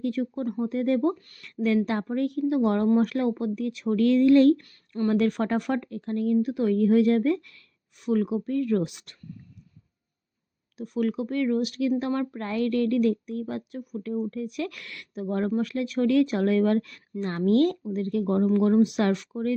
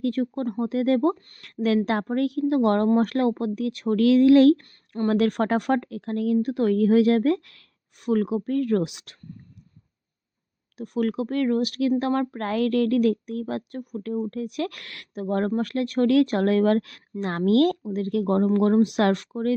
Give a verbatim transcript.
কিছুক্ষণ হতে দেব। দেন তারপরেই কিন্তু গরম মশলা উপর দিয়ে ছড়িয়ে দিলেই আমাদের ফটাফট এখানে কিন্তু তৈরি হয়ে যাবে ফুলকপির রোস্ট। তো ফুলকপির রোস্ট কিন্তু আমার প্রায় রেডি, দেখতেই পাচ্ছ ফুটে উঠেছে। তো গরম মশলা ছড়িয়ে চলো এবার নামিয়ে ওদেরকে গরম গরম সার্ভ করে